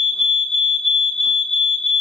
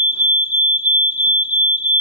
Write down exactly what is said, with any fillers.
(no speech)